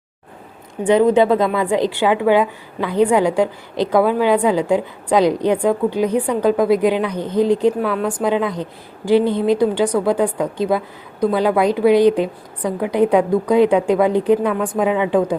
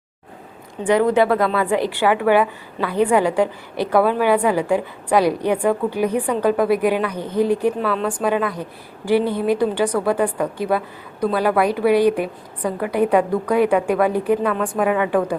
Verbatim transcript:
जर उद्या बघा माझं एकशे आठ वेळा नाही झालं तर एकावन्न वेळा झालं तर चालेल, याचं कुठलंही संकल्प वगैरे नाही. हे लिखित नामस्मरण आहे जे नेहमी तुमच्यासोबत असतं. किंवा तुम्हाला वाईट वेळ येते, संकट येतात, दुःख येतात, तेव्हा लिखित नामस्मरण आठवतं